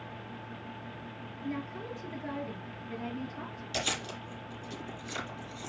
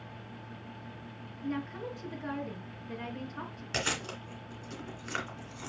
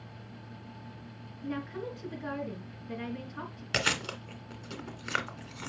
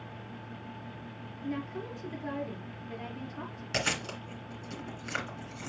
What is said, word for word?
Now come into the garden that I may talk to you.